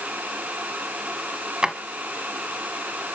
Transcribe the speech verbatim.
(no speech)